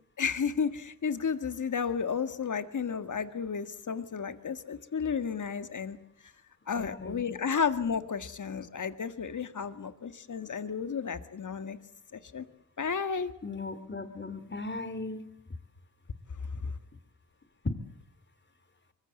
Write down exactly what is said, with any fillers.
It's good to see that we also like kind of agree with something like this. It's really really nice, and uh, we I have more questions. I definitely have more questions, and we'll do that in our next session. Bye. No problem. Bye.